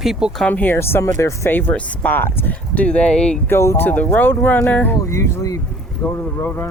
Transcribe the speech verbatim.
people come here, some of their favorite spots? Do they go to the Roadrunner? People usually go to the Roadrunner.